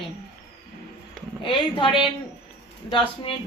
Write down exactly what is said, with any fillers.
এই ধরেন দশ মিনিট